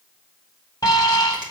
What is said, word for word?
(no speech)